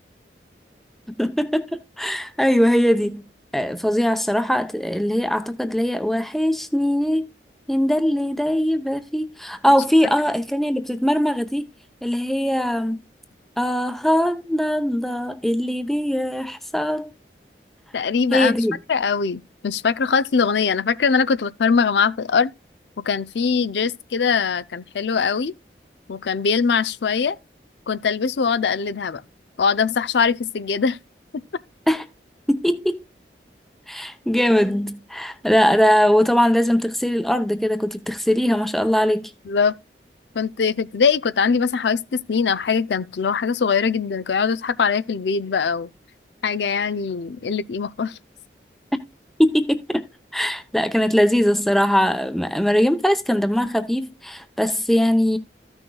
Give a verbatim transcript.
ايوه هي دي. آه، فظيعة الصراحة، اللي هي اعتقد اللي هي وحشني ليه ان ده اللي ده يبقى فيه. اه وفي اه التانية اللي بتتمرمغ دي، اللي هي اه الله اللي بيحصل. تقريبا هي انا مش دي. فاكره قوي، مش فاكره خالص الاغنيه. انا فاكره ان انا كنت بتمرمغ معاه في الارض، وكان في دريس كده كان حلو قوي، وكان بيلمع شويه، كنت البسه واقعد اقلدها بقى، واقعد امسح شعري في السجاده. جامد. لا لا، وطبعا لازم تغسلي الارض كده، كنت بتغسليها ما شاء الله عليكي. بالظبط. كنت في ابتدائي، كنت عندي مثلا حوالي ست سنين او حاجه، كانت اللي هو حاجه صغيره جدا، كانوا يقعدوا يضحكوا عليا في البيت بقى، وحاجه يعني قله قيمه خالص. لا كانت لذيذة الصراحة، م- مريم فارس كان دمها خفيف بس يعني.